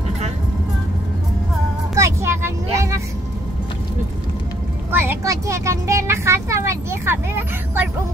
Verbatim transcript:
นะคะกดแชร์กันด้วยนะคะกดและกดแชร์กันด้วยนะคะสวัสดีค่ะบ๊ายบายกด